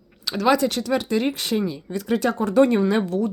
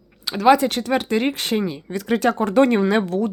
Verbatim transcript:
двадцять четвертий рік ще ні. Відкриття кордонів не буде.